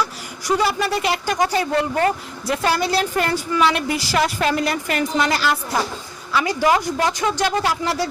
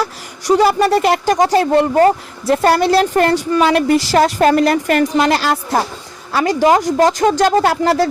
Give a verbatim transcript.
শুধু আপনাদেরকে একটা কথাই বলবো যে ফ্যামিলি অ্যান্ড ফ্রেন্ডস মানে বিশ্বাস, ফ্যামিলি অ্যান্ড ফ্রেন্ডস মানে আস্থা। আমি দশ বছর যাবত আপনাদের